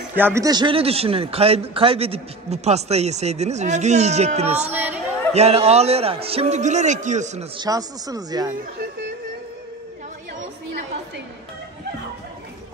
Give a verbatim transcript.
Ya bir de şöyle düşünün. Kay- kaybedip bu pastayı yeseydiniz üzgün yiyecektiniz. Yani ağlayarak. Şimdi gülerek yiyorsunuz. Şanslısınız yani. Ya olsun yine pastayı.